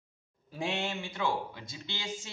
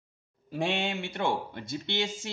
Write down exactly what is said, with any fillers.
ને મિત્રો જીપીએસસી